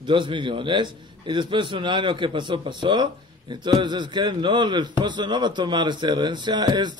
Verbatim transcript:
dos millones, y después un año que pasó, pasó, entonces es que no, el esposo no va a tomar esta herencia, es